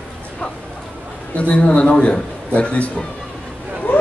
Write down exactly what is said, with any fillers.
Yo tenía una novia de Atlisco.